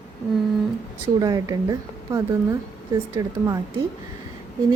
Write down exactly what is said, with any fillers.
ചൂടായിട്ടുണ്ട്. അപ്പോൾ അതൊന്ന് ജസ്റ്റ് എടുത്ത് മാറ്റി. ഇനി